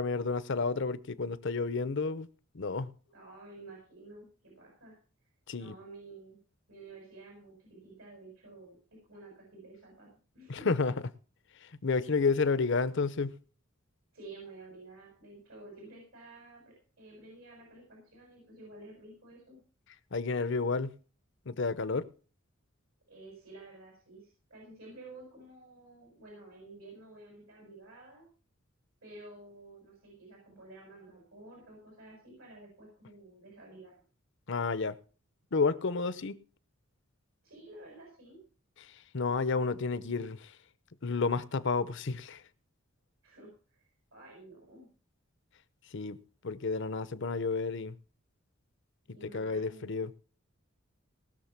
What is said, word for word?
caminar de una sala a otra porque cuando está lloviendo, no. No, me imagino, qué pasa. No, Sí. mi, mi universidad es muy chiquitita, de hecho es como una cajita de zapatos. Me imagino que debe ser abrigada entonces. Sí, es muy abrigada. De hecho, siempre está pre- eh, prendida la calefacción y pues igual es rico eso. Hay que nervio igual. ¿No te da calor? Eh, sí, la verdad, sí. Casi siempre voy como, bueno, en invierno obviamente abrigada, pero no sé, quizás con polera manga corta o cosas así para después como desabrigar. Ah, ya. Pero igual cómodo sí. Sí, la verdad, sí. No, allá uno tiene que ir lo más tapado posible. Ay, no. Sí, porque de la nada se pone a llover y, y te cagáis de No. frío.